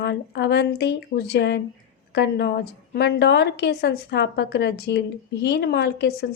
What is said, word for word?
अवंती, उज्जैन, कन्नौज। मंदौर के संस्थापक रजील, भीनमाल के